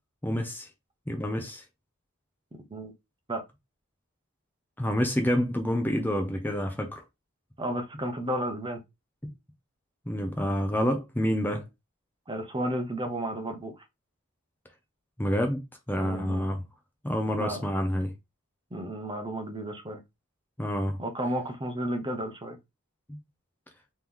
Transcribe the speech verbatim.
وميسي، يبقى ميسي. م- لا. هو ميسي جاب جون بإيده قبل كده فاكره. اه بس كان في الدوري الاسباني. يبقى غلط، مين بقى؟ آه، سواريز جابه مع ليفربول. بجد؟ م- آه. أول مرة مع أسمع عنها دي. م- معلومة جديدة شوية. اه. هو كان موقف مثير للجدل شوية.